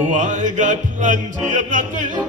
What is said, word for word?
Oh, I got plenty of nothing.